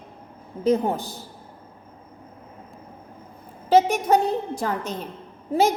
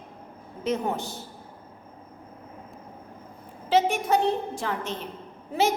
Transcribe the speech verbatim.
बेहोश। प्रतिध्वनि जानते हैं। मैं